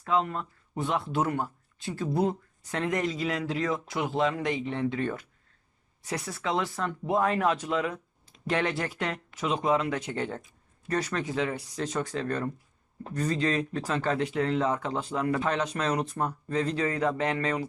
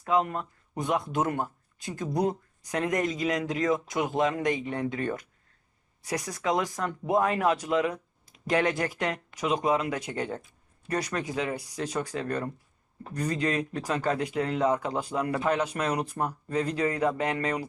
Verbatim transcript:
kalma, uzak durma. Çünkü bu seni de ilgilendiriyor, çocuklarını da ilgilendiriyor. Sessiz kalırsan bu aynı acıları gelecekte çocukların da çekecek. Görüşmek üzere. Sizi çok seviyorum. Bu videoyu lütfen kardeşlerinle, arkadaşlarınla paylaşmayı unutma. Ve videoyu da beğenmeyi unutma.